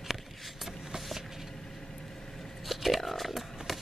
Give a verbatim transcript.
Pean.